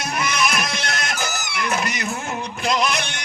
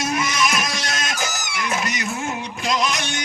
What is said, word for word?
বিহু তল